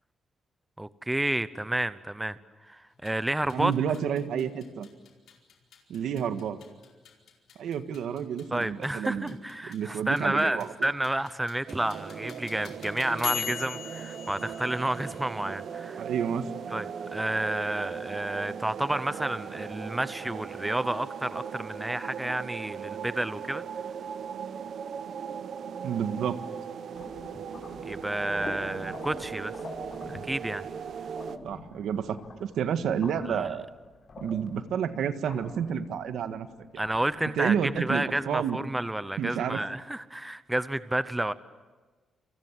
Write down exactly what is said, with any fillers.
اوكي تمام تمام. آه ليها انا رباط؟ دلوقتي رايح اي حته ليها رباط. ايوه كده يا راجل، افهم طيب. الاسئله اللي اللي توديك استنى على بقى الاجابه على طول. استنى بقى احسن يطلع جايب لي جا- جميع انواع الجزم، وهتختار لي نوع جزمة معين. ايوه مثلا. طيب آه آه تعتبر مثلا المشي والرياضة اكتر اكتر من اي حاجة يعني للبدل وكده؟ بالظبط. يبقى الكوتشي بس، اكيد يعني. صح، اجابه صح. شفت يا باشا اللعبه؟ بختار لك حاجات سهله بس انت اللي بتعقدها على نفسك يعني. انا قلت انت انت ايه اللي هتجيب لي وداك بقى جزمة للاطفال فورمال ولا ومش عارف. جزمة جزمة بدلة ولا